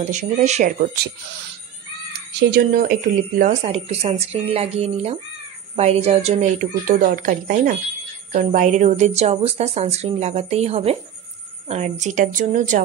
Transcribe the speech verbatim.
আপনাদের সঙ্গে তাই শেয়ার করছি। সেই জন্য একটু লিপ গ্লস আর একটু সানস্ক্রিন লাগিয়ে নিলাম। বাইরে যাওয়ার জন্য এইটুকু তো দরকারি, তাই না? কারণ বাইরে রোদের যে অবস্থা, সানস্ক্রিন লাগাতেই হবে। আর যেটার জন্য যাওয়া